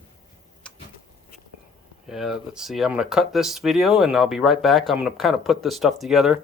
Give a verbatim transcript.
Yeah, let's see, I'm going to cut this video and I'll be right back. I'm going to kind of put this stuff together.